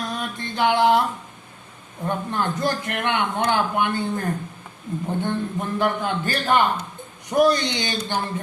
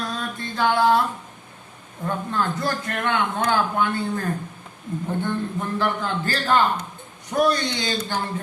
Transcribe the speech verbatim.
तीजाड़ा और अपना जो चेहरा मोड़ा पानी में बदन बंदर का देखा सो ही एकदम